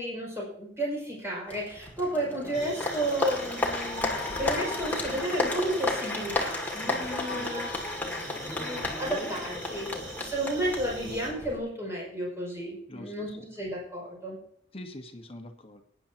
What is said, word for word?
non so, pianificare. Poi poi appunto il resto, mhmm, il resto non so, deve avere un po' di flessibilità, mhmm, mhmm, adattarti. Secondo me tu arrivi anche molto meglio così. Non Giusto, so se giusto. sei d'accordo. Sì, sì, sì, sono d'accordo.